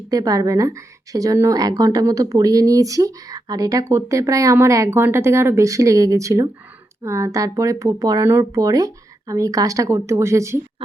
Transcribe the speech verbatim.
শিখতে পারবে না, সেজন্য এক ঘন্টার মতো পড়িয়ে নিয়েছি। আর এটা করতে প্রায় আমার এক ঘন্টা থেকে আরও বেশি লেগে গেছিলো। তারপরে পড়ানোর পরে আমি কাজটা করতে বসেছি।